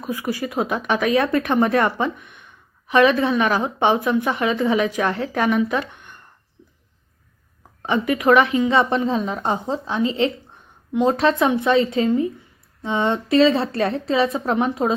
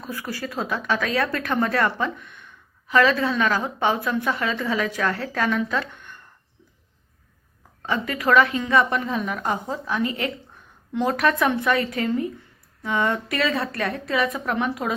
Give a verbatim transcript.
खुसखुशीत होतात। आता या पिठामध्ये आपण हळद घालणार आहोत। पाव चमचा हळद घालायची आहे। त्यानंतर अगदी थोडा हिंग आपण घालणार आहोत आणि एक मोठा चमचा इथे मी तीळ घातले आहे। तिळाचं प्रमाण थोडं